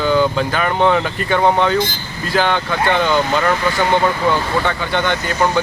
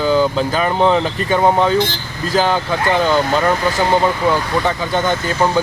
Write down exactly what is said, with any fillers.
બંધારણમાં નક્કી કરવામાં આવ્યું. બીજા ખર્ચા મરણ પ્રસંગમાં પણ ખોટા ખર્ચા થાય તે પણ